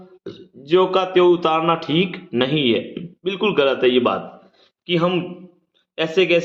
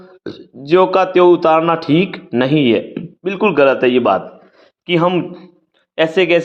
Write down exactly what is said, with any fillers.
जो का त्यों उतारना ठीक नहीं है, बिल्कुल गलत है ये बात कि हम ऐसे कैसे